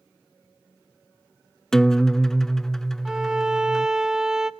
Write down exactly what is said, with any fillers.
(no speech)